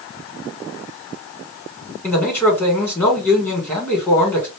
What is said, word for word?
In the nature of things, no union can be formed